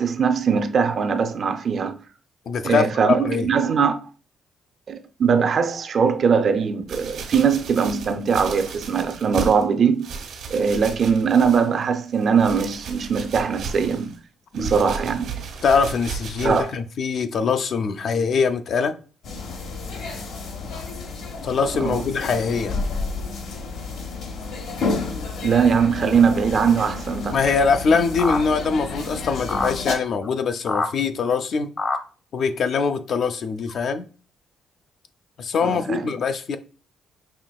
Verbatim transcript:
بحس نفسي مرتاح وأنا بسمع فيها. بتخاف فممكن أسمع ببقى حاسس شعور كده غريب. في ناس بتبقى مستمتعة وهي بتسمع الأفلام الرعب دي، لكن أنا ببقى حاسس إن أنا مش مش مرتاح نفسيا بصراحة يعني. تعرف ان السجين ده كان فيه طلاسم حقيقية متقالة؟ طلاسم موجودة حقيقية. لا يا عم خلينا بعيد عنه أحسن ما بقى. هي الافلام دي من النوع ده المفروض اصلا ما تبقاش يعني موجودة، بس هو فيه طلاسم وبيتكلموا بالطلاسم دي، فاهم؟ بس هو أنا المفروض ما فاهم. يبقاش فيه